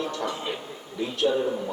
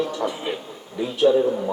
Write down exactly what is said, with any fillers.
থাকে রিচারের